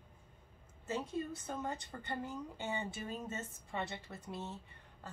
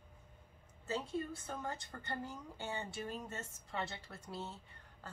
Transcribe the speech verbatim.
Thank you so much for coming and doing this project with me.